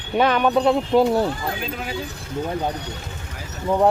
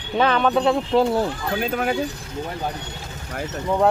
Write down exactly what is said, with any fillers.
না আমাদের কাছে পেন নেই। তোমার কাছে মোবাইল বাড়িতে মোবাইল